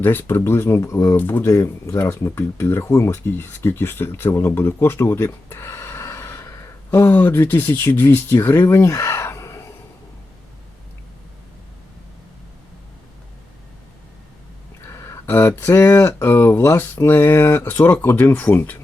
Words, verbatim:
Десь приблизно буде, зараз ми підрахуємо, скільки, скільки це воно буде коштувати. дві тисячі двісті гривень. Це, власне, сорок один фунт.